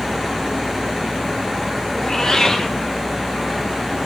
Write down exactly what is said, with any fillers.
(no speech)